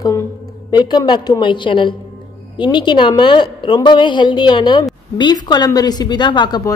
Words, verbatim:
Welcome back to my channel. இன்னைக்கு நாம ரொம்பவே ஹெல்தியான பீஃப் குழம்பு ரெசிபி தான் பார்க்க போறோம்.